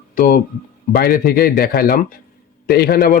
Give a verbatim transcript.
তো বাইরে থেকেই দেখাইলাম। তো এখানে আবার